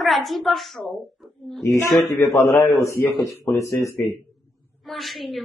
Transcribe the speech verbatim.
Врач пошел. И еще тебе понравилось ехать в полицейской машине.